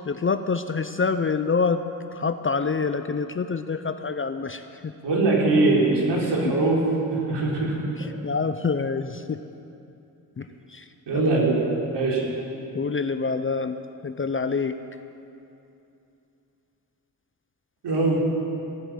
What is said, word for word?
يتلطش تحسها اللي هو اتحط عليه، لكن يتلطش ده خد حاجة على المشي. بقول لك ايه، مش نفس الحروف. يا عم ماشي. يلا يا باشا. ماشي. قول اللي بعدها انت انت اللي عليك. يلا.